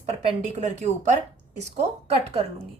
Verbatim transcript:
Perpendicular के ऊपर इसको कट कर लूंगी।